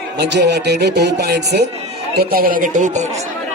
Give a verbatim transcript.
మంచిగా two points కొత్తగా two points